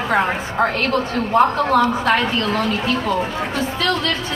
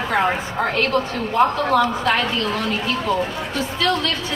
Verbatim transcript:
backgrounds are able to walk alongside the Ohlone people who still live today